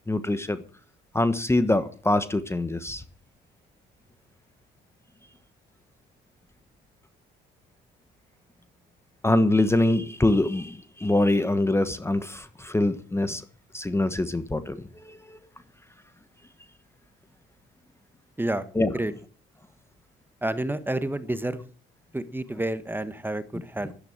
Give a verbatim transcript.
nutrition, and see the positive changes. And listening to the body hungers and f- fullness signals is important. Yeah, Yeah. great. And you know, everyone deserve to eat well and have a good health.